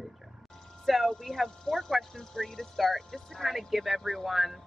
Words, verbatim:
So we have four questions for you to start, just to kind of give everyone